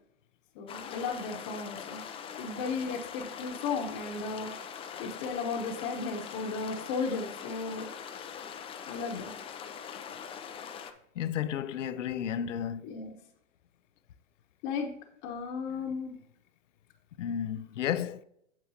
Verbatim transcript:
So I love that song also. It's very respectful song, and uh, it's tell about the sadness for the soldiers. So I love that. Yes, I totally agree. And uh, Yes. Like um, mm, yes,